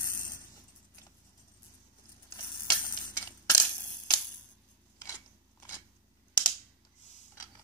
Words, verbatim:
(no speech)